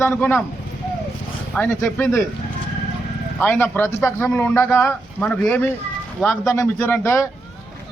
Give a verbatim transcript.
అనుకున్నాం. ఆయన చెప్పింది, ఆయన ప్రతిపక్షంలో ఉండగా మనకు ఏమి వాగ్దానం ఇచ్చారంటే